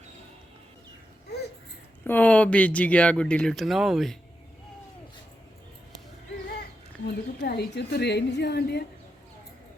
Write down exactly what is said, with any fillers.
ਉਹ ਬੀਜ ਗਿਆ ਗੁੱਡੀ ਲੁੱਟਣਾ ਹੋਵੇ ਉਹਦੇ ਕੋ ਪੈਲੀ ਚ ਤੁਰਿਆ ਹੀ ਨਹੀਂ ਜਾਣ ਡਿਆ